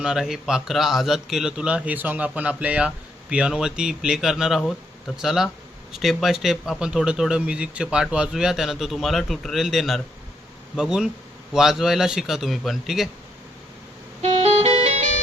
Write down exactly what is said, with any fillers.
होणार आहे पाखरा आजाद केलं तुला हे सॉन्ग आपण आपल्या या पियानोवरती प्ले करणार आहोत। तर चला स्टेप बाय स्टेप आपण थोडं थोडं म्युझिकचे पार्ट वाजवूया, त्यानंतर तुम्हाला ट्युटोरियल देणार, बघून वाजवायला शिका तुम्ही पण, ठीक आहे।